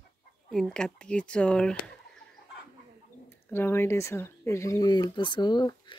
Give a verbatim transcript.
इन कात्तिके चौर रमाइलो छ। रेलपो छु